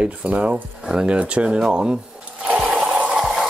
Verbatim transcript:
for now, and I'm going to turn it on.